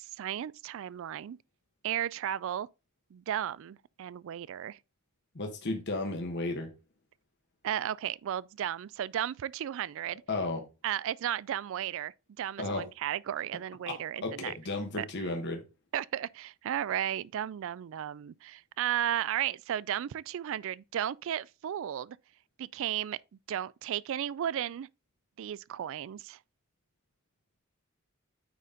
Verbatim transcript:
science timeline, air travel, dumb, and waiter. Let's do dumb and waiter. Uh, okay, well, it's dumb. So dumb for two hundred. Oh. Uh, it's not dumb waiter. Dumb is oh. one category, and then waiter is okay, the next. Dumb for two hundred. All right, dumb, dumb, dumb. Uh, all right, so dumb for two hundred. Don't get fooled became don't take any wooden these coins.